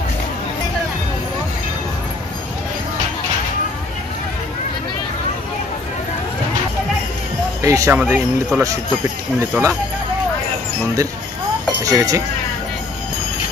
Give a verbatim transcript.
এই সে আমাদের ইমলিতলা সিদ্ধপীঠ ইমলিতলা মন্দির এসে গেছি।